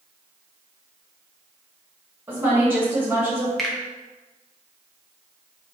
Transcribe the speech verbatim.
Was money just as much as a